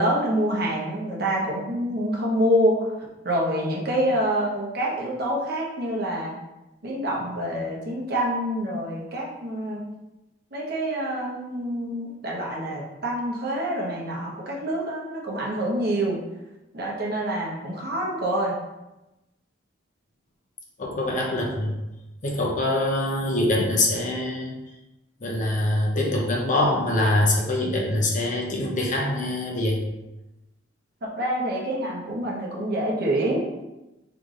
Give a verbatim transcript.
lớn để mua hàng người ta cũng không mua. Rồi những cái, ơ, các yếu tố khác như là biến động về chiến tranh, rồi các, ưm, mấy cái, ơ, đại loại là tăng thuế rồi này nọ của các nước á, nó cũng ảnh hưởng nhiều. Đó, cho nên là cũng khó lắm cô ơi. Ồ, có vẻ áp lực. Thế cậu có dự định là sẽ, gọi là, tiếp tục gắn bó hông? Hay là sẽ có dự định là sẽ chuyển công ty khác, a, bây giờ? Thật ra thì cái ngành của mình thì cũng dễ chuyển.